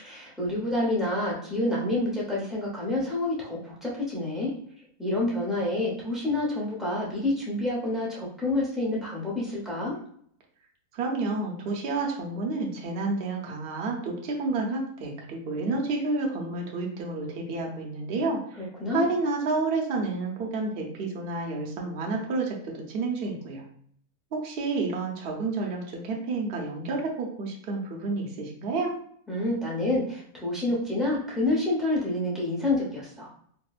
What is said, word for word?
의료 부담이나 기후 난민 문제까지 생각하면 상황이 더 복잡해지네. 이런 변화에 도시나 정부가 미리 준비하거나 적용할 수 있는 방법이 있을까? 그럼요. 도시와 정부는 재난 대응 강화, 녹지 공간 확대, 그리고 에너지 효율 건물 도입 등으로 대비하고 있는데요. 그렇구나. 파리나 서울에서는 폭염 대피소나 열섬 완화 프로젝트도 진행 중이고요. 혹시 이런 적응 전략주 캠페인과 연결해보고 싶은 부분이 있으신가요? 음, 나는 도시 녹지나 그늘 쉼터를 늘리는 게 인상적이었어.